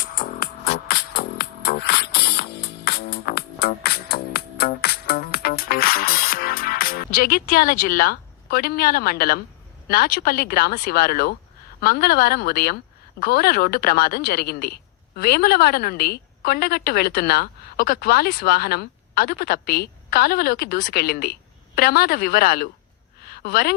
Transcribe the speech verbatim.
జగిత్యాల జిల్లా కొడిమ్యాల మండలం నాచుపల్లి గ్రామ శివారులో మంగళవారం ఉదయం ఘోర రోడ్డు ప్రమాదం జరిగింది. వేములవాడ నుండి కొండగట్టు వెళుతున్న ఒక క్వాలిస్ వాహనం అదుపు తప్పి కాలువలోకి దూసుకెళ్లింది. ప్రమాద వివరాలు. వరంగల్